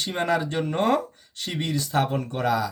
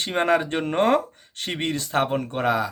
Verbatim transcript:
সীমানার জন্য শিবির স্থাপন করা।